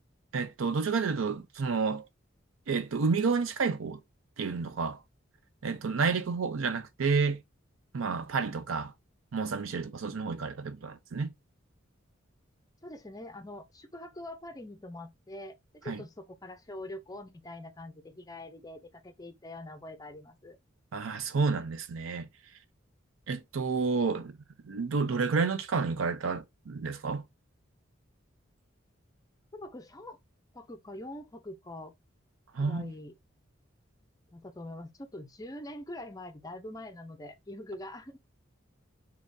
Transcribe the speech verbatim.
えっと、どちらかというと、その、えっと、海側に近い方っていうのが、えっと、内陸方じゃなくて、まあ、パリとか、モン・サン・ミシェルとか、そっちの方行かれたってことなんですね。そうですね。あの、宿泊はパリに泊まって、で、ちょはい。っとそこから小旅行みたいな感じで日帰りで出かけていったような覚えがあります。ああ、そうなんですね。えっと、ど、どれくらいの期間行かれたんですか？おそらくさんぱくかよんぱくかくらあ、いだったと思います。ちょっとじゅうねんぐらい前でだいぶ前なので、記憶が。